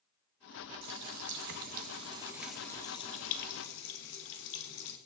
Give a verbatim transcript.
(no speech)